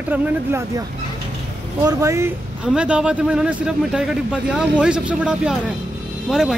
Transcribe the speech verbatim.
ट्रमने ने दिला दिया। और भाई हमें दावत में इन्होंने सिर्फ मिठाई का डिब्बा दिया, वही सबसे बड़ा प्यार है हमारे भाई।